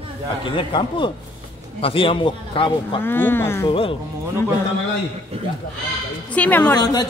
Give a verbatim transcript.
Aquí en el campo hacíamos cabos, pacumas, todo eso. Como uno corta ahí. Sí, mi amor.